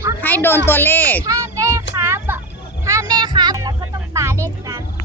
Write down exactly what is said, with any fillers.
ให้โดนตัวเลขถ้าแม่ครับถ้าแม่ครับแล้วก็ต้องปาเลขนั้น